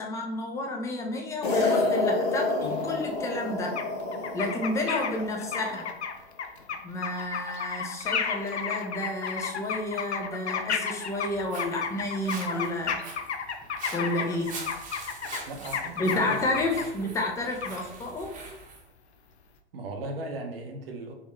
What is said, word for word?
سما منورة مية مية وقلت لها تاخدوا كل الكلام ده، لكن بينها وبين نفسها ما شايفة لا لا ده شوية ده قاسي شوية ولا حنين ولا ولا ايه؟ بتعترف بتعترف بأخطائه؟ ما والله بقى يعني انت اللي